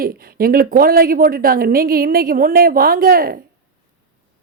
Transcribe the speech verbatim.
எங்களுக்கு கோலாக்கி போட்டுட்டாங்க. நீங்கள் இன்னைக்கு முன்னே வாங்க.